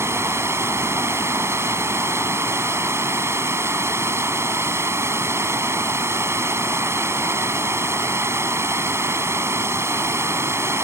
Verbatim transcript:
(no speech)